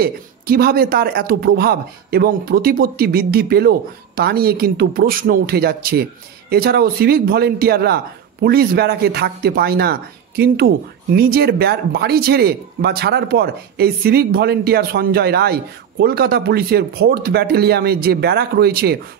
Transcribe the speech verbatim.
কিভাবে তার এত প্রভাব এবং প্রতিপত্তি বৃদ্ধি পেল তা নিয়ে কিন্তু প্রশ্ন উঠে যাচ্ছে। এছাড়াও সিভিক ভলেন্টিয়াররা পুলিশ ব্যারাকে থাকতে পায় না, কিন্তু নিজের বাড়ি ছেড়ে বা ছাড়ার পর এই সিভিক ভলেন্টিয়ার সঞ্জয় রায় কলকাতা পুলিশের ফোর্থ ব্যাটালিয়নের যে ব্যারাক রয়েছে